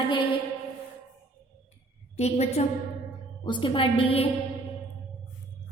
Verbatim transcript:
है, ठीक बच्चों। उसके बाद डी है